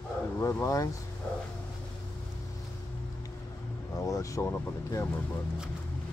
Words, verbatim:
red lines. Uh, well, that's showing up on the camera, but